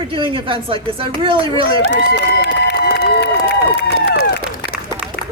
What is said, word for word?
for doing events like this. I really, really appreciate it.